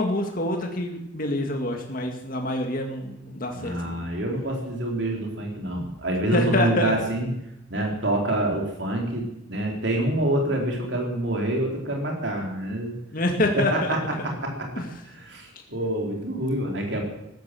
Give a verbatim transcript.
música ou outra que, beleza, eu gosto, mas a maioria não dá certo. Ah, eu não posso dizer o beijo do funk, não. Às vezes eu tô num lugar assim, né, toca o funk, né, tem uma ou outra vez que eu quero morrer e outra eu quero matar, né? Pô, muito ruim, mano. É que é